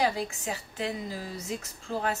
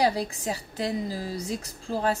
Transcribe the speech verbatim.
avec certaines explorations